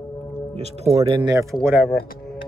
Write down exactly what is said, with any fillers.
Just pour it in there for whatever